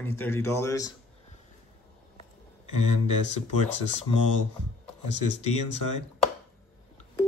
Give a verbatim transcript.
twenty, thirty dollars. And uh, supports a small S S D inside.